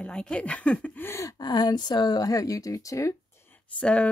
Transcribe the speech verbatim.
I like it. And so I hope you do too. So